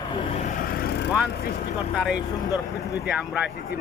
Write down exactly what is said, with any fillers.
one সৃষ্টিকর্তার এই সুন্দর পৃথিবীতে আমরা এসেছি